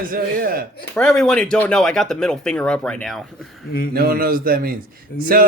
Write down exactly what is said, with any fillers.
So yeah. For everyone who don't know, I got the middle finger up right now. No one knows what that means. So